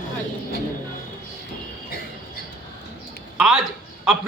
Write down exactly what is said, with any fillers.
आज